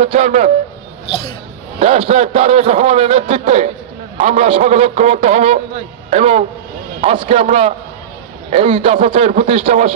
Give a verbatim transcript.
chairman দেশনায়ক Tarique রহমানের নেতৃত্বে আমরা সকলে ঐক্যবদ্ধ হব এবং আজকে আমরা এই জাসাসের প্রতিষ্ঠা